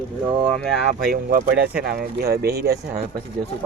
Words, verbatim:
તો અમે આ ભાઈ ઊંઘવા પડ્યા છે ને અમે બે હવે બેસી રહ્યા છે. હવે પછી જશું